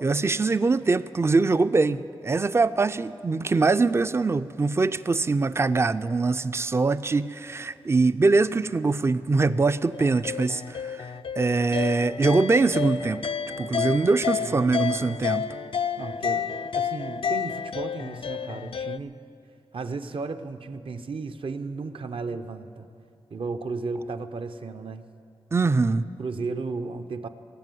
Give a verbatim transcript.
Eu assisti o segundo tempo, o Cruzeiro jogou bem. Essa foi a parte que mais me impressionou. Não foi tipo assim uma cagada, um lance de sorte. E beleza que o último gol foi um rebote do pênalti, mas é, jogou bem no segundo tempo. Tipo, o Cruzeiro não deu chance pro Flamengo no segundo tempo. Ah, assim, tem futebol, tem isso, né, cara? O time, às vezes você olha pra um time e pensa, isso aí nunca mais levanta. Igual o Cruzeiro que tava aparecendo, né? Uhum. O Cruzeiro, há um tempo